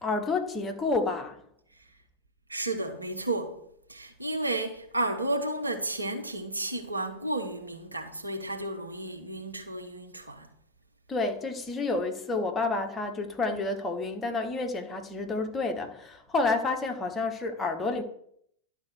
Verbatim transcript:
耳朵结构吧？是的，没错。因为耳朵中的前庭器官过于敏感，所以它就容易晕车、晕船。对，这其实有一次我爸爸他就突然觉得头晕，但到医院检查其实都是对的，后来发现好像是耳朵里